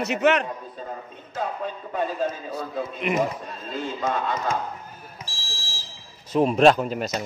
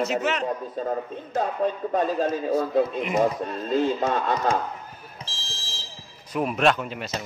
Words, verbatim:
Sidwar. Pindah poin kembali kali ini untuk Evos lima A. Sumbrah kunci mesan.